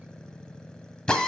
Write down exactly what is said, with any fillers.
(no speech)